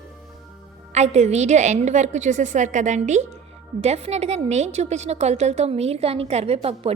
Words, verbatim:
అయితే video end వరకు చూసేసారు కదండి. డెఫినెట్గా నేను చూపించిన కొలతలతో మీరు కానీ కరివేపాకు పొడి